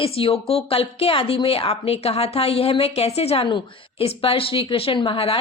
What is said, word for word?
इस योग को कल्प के आदि में आपने कहा था, यह मैं कैसे जानूं? इस पर श्री कृष्ण महाराज